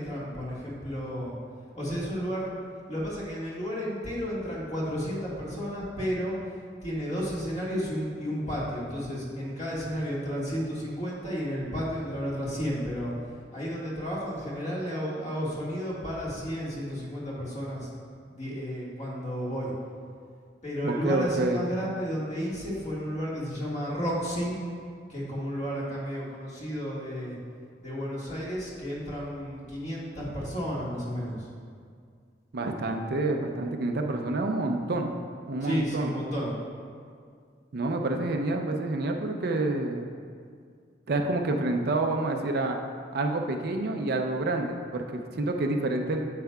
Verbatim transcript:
entran, por ejemplo, o sea, es un lugar, lo que pasa es que en el lugar entero entran cuatrocientas personas, pero tiene dos escenarios y un, y un patio, entonces en cada escenario entran ciento cincuenta y en el patio entran otras cien, pero ahí donde trabajo en general le hago, hago sonido para cien, ciento cincuenta personas eh, cuando voy. Pero el lugar así más grande donde hice fue en un lugar que se llama Roxy, que es como un lugar acá medio conocido de, de Buenos Aires, que entran quinientas personas más o menos. Bastante, bastante, quinientas personas, un montón. Un sí, montón. sí, un montón. No, me parece genial, me parece genial porque te has como que enfrentado, vamos a decir, a algo pequeño y algo grande, porque siento que es diferente